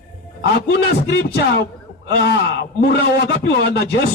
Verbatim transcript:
Hakuna scripture uh, mura wagapi wa wanajeshi